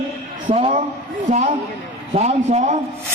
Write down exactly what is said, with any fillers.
สองสามสามสอง